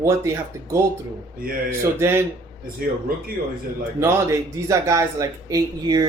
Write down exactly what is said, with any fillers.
what they have to go through. Yeah, yeah. So then, is he a rookie or is it like? No, they these are guys like eight years.